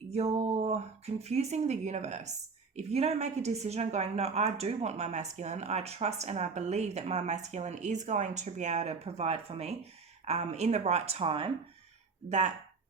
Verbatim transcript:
you're confusing the universe. If you don't make a decision going, no, I do want my masculine, I trust and I believe that my masculine is going to be able to provide for me um, in the right time, that